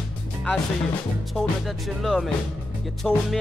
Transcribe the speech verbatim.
I say you told me that you love me. You told me